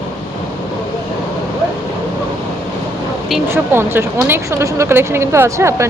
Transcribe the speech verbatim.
তিনশো পঞ্চাশ। অনেক সুন্দর সুন্দর কালেকশন কিন্তু আছে, আপনার